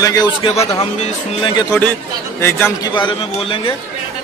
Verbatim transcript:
लेंगे, उसके बाद हम भी सुन लेंगे, थोड़ी एग्जाम के बारे में बोलेंगे।